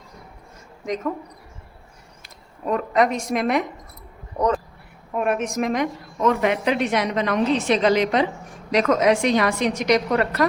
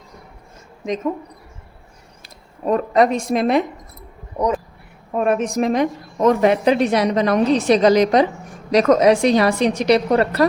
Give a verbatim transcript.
देखो। और अब इसमें मैं और और अब इसमें मैं और बेहतर डिज़ाइन बनाऊंगी इसे गले पर। देखो ऐसे यहाँ से इंची टेप को रखा